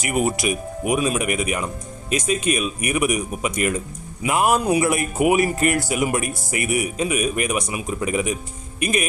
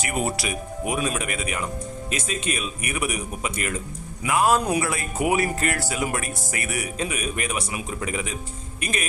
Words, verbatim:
ஜீவ ஊற்று. ஒரு நிமிட வேத தியானம். எசேக்கியேல் இருபது முப்பத்தி ஏழு. நான் உங்களை கோலின் கீழ் செல்லும்படி செய்து என்று வேதவசனம் குறிப்பிடுகிறது. இங்கே